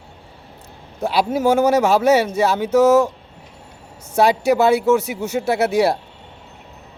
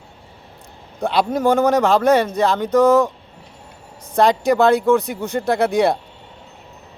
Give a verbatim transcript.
তো আপনি মনে মনে ভাবলেন যে আমি তো চারটে বাড়ি করছি ঘুষের টাকা দিয়া,